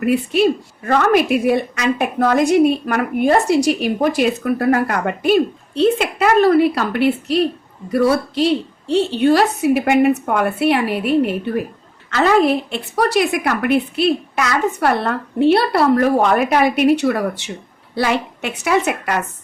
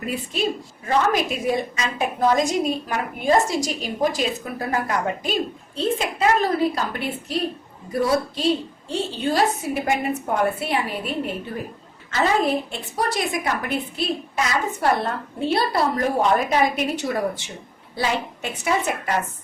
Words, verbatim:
కంపెనీస్కి raw material and టెక్నాలజీని మనం యూఎస్ నుంచి ఇంపోర్ట్ చేసుకుంటున్నాం కాబట్టి ఈ సెక్టార్లోని కంపెనీస్కి గ్రోత్కి ఈ యూఎస్ ఇండిపెండెన్స్ పాలసీ అనేది నెగిటివే. అలాగే ఎక్స్పోర్ట్ చేసే కంపెనీస్కి టారిఫ్స్ వల్ల నియర్ టర్మ్లో వాలటాలిటీని చూడవచ్చు, లైక్ టెక్స్టైల్ సెక్టార్స్.